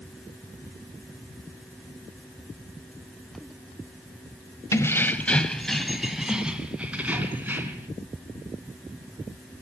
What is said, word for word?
(no speech)